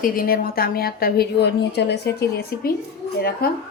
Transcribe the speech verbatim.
প্রতিদিনের মতো আমি একটা ভিডিও নিয়ে চলে এসেছি রেসিপি। এ দেখো